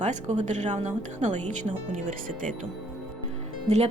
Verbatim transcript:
Спаського державного технологічного університету. Для